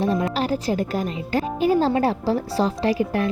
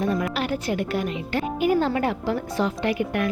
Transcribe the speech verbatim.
നമ്മൾ അരച്ചെടുക്കാനായിട്ട്. ഇനി നമ്മുടെ അപ്പം സോഫ്റ്റായി കിട്ടാൻ